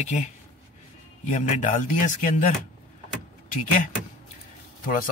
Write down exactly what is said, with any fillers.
देखिए ये हमने डाल दिया इसके अंदर, ठीक है। थोड़ा सा